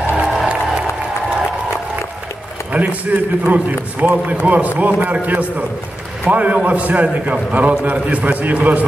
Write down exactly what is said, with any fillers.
Алексей Петрухин, сводный хор, сводный оркестр. Павел Овсянников, народный артист России, художественный